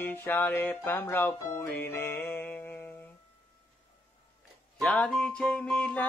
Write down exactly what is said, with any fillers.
ရှာတဲ့ပန်းပရောက်ပူတွေနဲ့ရာသီချိန်မီ